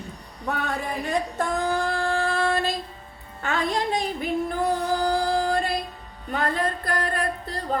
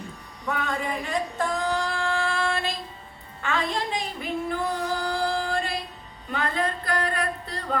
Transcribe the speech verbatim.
வாரணத்தானை அயனை விண்ணோரை மலர்கரத்து